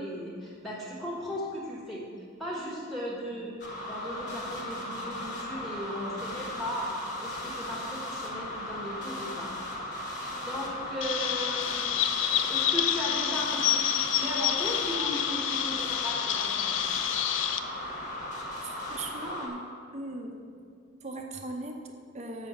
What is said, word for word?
et bah, tu comprends ce que tu fais. Pas juste, heu, de bah, de regarder des vidéos YouTube et on sait même pas est-ce que c'est pas professionnel qui donne les cours ou pas. Donc, heu, est-ce que tu as déjà un objectif clair en tête ou c'est plutôt général pour l'instant? Franchement, hmm, pour être honnête, euh,